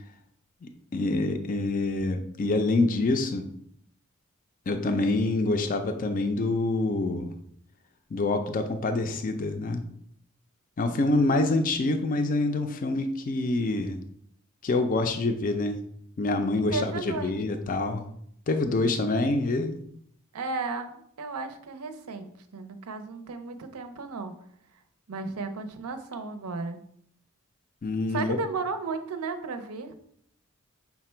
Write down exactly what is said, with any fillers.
E, e, e além disso, eu também gostava também do, do Auto da Compadecida, né? É um filme mais antigo, mas ainda é um filme que, que eu gosto de ver, né? Minha mãe É gostava de ver verdade. e tal. Teve dois também, e É, eu acho que é recente, né? No caso, não tem muito tempo, não. Mas tem a continuação agora. Só hum, que eu- demorou muito, né, pra vir.